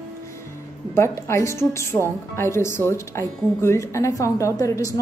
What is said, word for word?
But I stood strong. I researched, I googled, and I found out that it is not